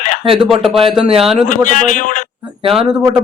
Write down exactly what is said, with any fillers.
ഇത് പൊട്ടപ്പായത്ത് ഞാനും ഇത് പൊട്ടപ്പായ ഞാനും ഇത് പൊട്ട